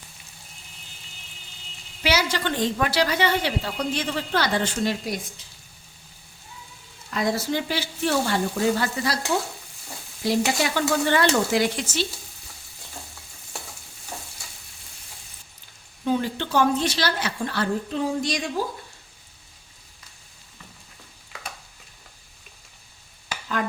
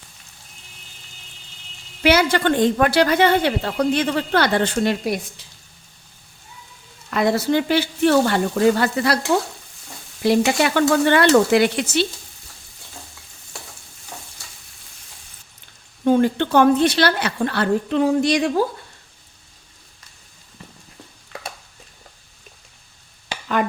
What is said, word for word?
পেঁয়াজ যখন এই পর্যায়ে ভাজা হয়ে যাবে তখন দিয়ে দেবো একটু আদা রসুনের পেস্ট। আদা রসুনের পেস্ট দিয়েও ভালো করে ভাজতে থাকবো। ফ্লেমটাকে এখন বন্ধুরা লোতে রেখেছি। নুন একটু কম দিয়েছিলাম, এখন আরও একটু নুন দিয়ে দেব। আর